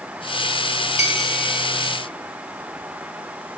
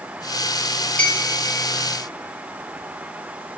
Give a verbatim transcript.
(no speech)